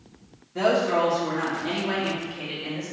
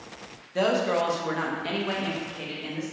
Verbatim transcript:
Those girls who were not in any way implicated in this